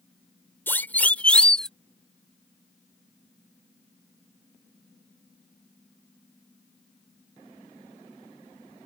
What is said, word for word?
(no speech)